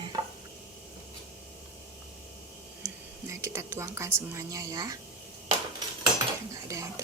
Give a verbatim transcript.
Nah, kita tuangkan semuanya ya, nggak ada yang